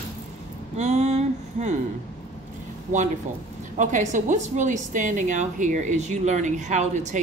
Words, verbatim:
Mm-hmm. Wonderful. Okay, so what's really standing out here is you learning how to take